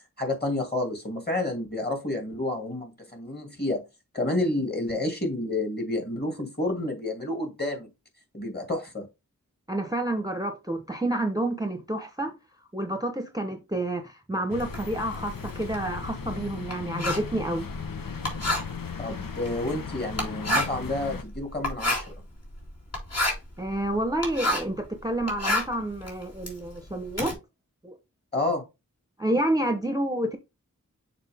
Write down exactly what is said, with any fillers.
حاجة تانية خالص، هم فعلًا بيعرفوا يعملوها وهم متفننين فيها، كمان ال العيش ال اللي بيعملوه في الفرن بيعملوه قدّامِك، بيبقى تحفة. أنا فعلًا جرّبت، والطحينة عندهم كانت تحفة، والبطاطس كانت آه، معمولة بطريقة خاصة كده خاصة بيهم يعني عجبتني أوي. طب وأنتِ يعني المطعم ده تدّي له كام من عشرة؟ آآ والله أنت بتتكلم على مطعم آه، الشاميات؟ و آه. يعني أدّي له